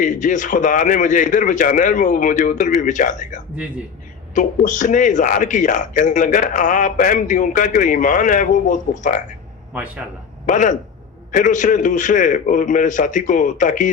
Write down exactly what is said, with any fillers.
जिस खुदा ने मुझे इधर बचाना है वो मुझे उधर भी बचा देगा। जी जी। तो उसने इज़हार किया, कहने लगा आप अहमदियों का जो ईमान है वो बहुत पुख्ता है माशाल्लाह। बदल फिर उसने दूसरे मेरे साथी को ताकीद